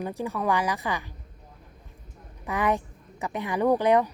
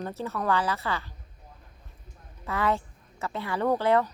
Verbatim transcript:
มากินของหวานแล้วค่ะไปกลับไปหาลูกเร็ว